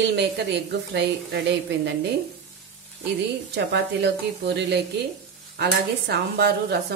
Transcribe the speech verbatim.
Meal maker egg fry ready అయిపోయిందండి. ఇది చపాతీలోకి, పూరీలోకి, అలాగే సాంబారు, రసం